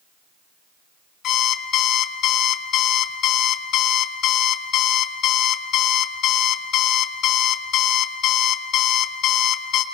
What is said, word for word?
(no speech)